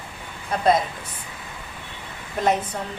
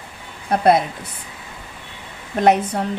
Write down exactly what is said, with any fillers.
apparatus. The lysosome